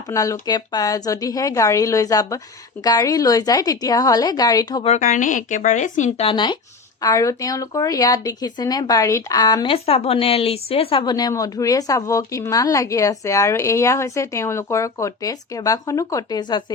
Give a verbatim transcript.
আপোনালোকে যদিহে গাড়ী লৈ যাব গাড়ী লৈ যায় তেতিয়াহ'লে গাড়ী থবৰ কাৰণে একেবাৰে চিন্তা নাই। আৰু তেওঁলোকৰ ইয়াত দেখিছেনে বাৰীত আমে চাবনে লিচুৱে চাবনে মধুৰিয়ে চাব কিমান লাগি আছে। আৰু এয়া হৈছে তেওঁলোকৰ কটেজ, কেইবাখনো কটেজ আছে।